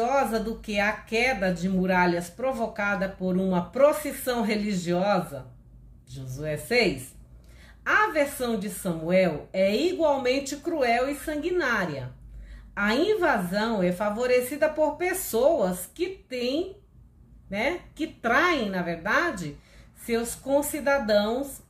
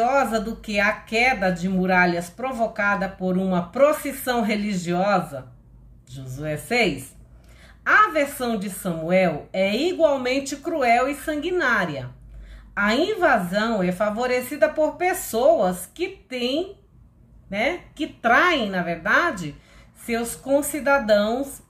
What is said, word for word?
do que a queda de muralhas provocada por uma procissão religiosa, Josué seis, a versão de Samuel é igualmente cruel e sanguinária. A invasão é favorecida por pessoas que têm, né, que traem, na verdade, seus concidadãos